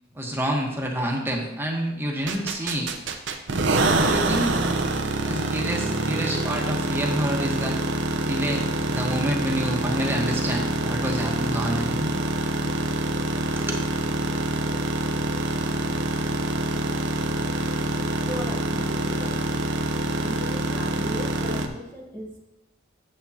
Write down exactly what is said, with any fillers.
was wrong for a long time and you didn't see. Okay, don't you think the scariest, scariest part of real horror is the delay, the moment when you finally understand what was happening all along?